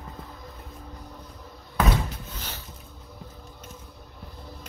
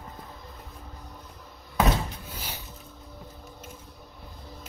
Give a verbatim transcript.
(no speech)